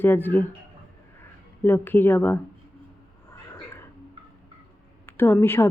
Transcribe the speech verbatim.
আজকে লক্ষ্মী জবা। তো আমি সব